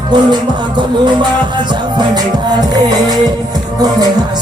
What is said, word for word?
Kuluma kuluma, jangan meninggalkan.